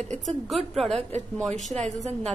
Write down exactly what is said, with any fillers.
It's a good product. It moisturizes and